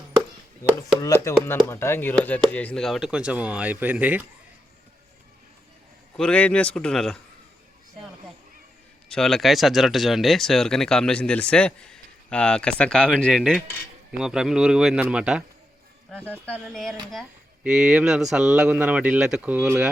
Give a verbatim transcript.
ఇవన్నీ ఫుల్ అయితే ఉందన్నమాట. ఇంక ఈరోజు అయితే చేసింది కాబట్టి కొంచెం అయిపోయింది. కూరగాయ ఏం చేసుకుంటున్నారు? చోలకాయ సజ్జ రొట్టె చూడండి. సో ఎవరికైనా కాంబినేషన్ తెలిస్తే ఖచ్చితంగా కామెంట్ చేయండి. మా ప్రమిళ ఊరికి పోయిందనమాట. ఏం లేదు, చల్లగా ఉందన్నమాట ఇల్లు అయితే కూల్గా.